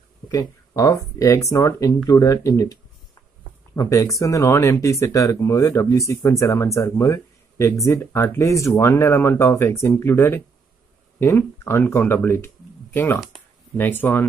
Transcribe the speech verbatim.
okay, of x not included in it. அப்ப x வந்து non empty set ஆ இருக்கும்போது w sequence elements ஆ இருக்கும்போது exit at least one element of x included in uncountability. ஓகேங்களா? next one